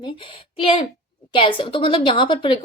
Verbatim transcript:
में क्लियर कैसे तो मतलब यहाँ पर